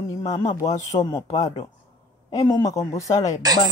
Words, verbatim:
Ni mama boa somo pado. E mama kombusala e bani.